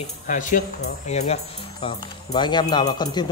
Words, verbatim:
hai chiếc đó, anh em nhé. Và anh em nào mà cần thêm